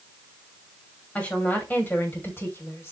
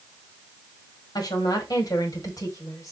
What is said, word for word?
I shall not enter into particulars.